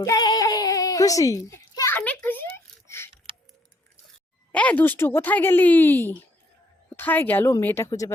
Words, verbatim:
খুশি অনেক খুশি। এ দুষ্টু কোথায় গেলি? কোথায় গেল মেয়েটা খুঁজে